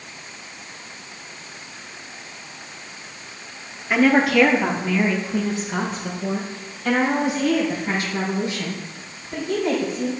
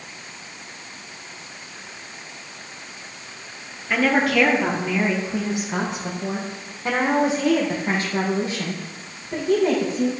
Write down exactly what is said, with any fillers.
I never cared about Mary, Queen of Scots before, and I always hated the French Revolution, but you make it seem